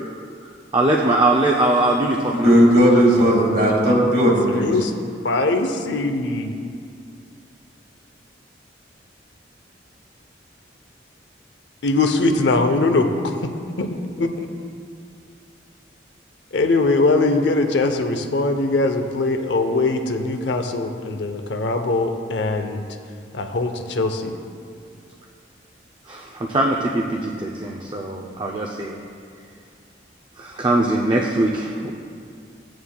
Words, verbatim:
I'll let my, I'll let, I'll, I'll do the talking. Good God is one, I'll talk to you. Spicy. It goes sweet now, you don't know. Anyway, whether you get a chance to respond, you guys will play away to Newcastle in the Carabao and at home to Chelsea. I'm trying to keep it P G thirteen, so I'll just say comes in next week.